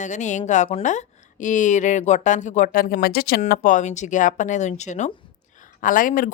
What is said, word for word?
కానీ ఏం కాకుండా ఈ గొట్టానికి గొట్టానికి మధ్య చిన్న పావించి గ్యాప్ అనేది ఉంచాను. అలాగే మీరు